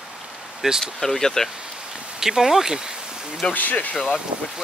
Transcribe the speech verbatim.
This. How do we get there? Keep on walking. No shit, Sherlock. Which way?